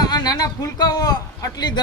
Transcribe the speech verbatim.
નાના ફૂલકાઓ આટલી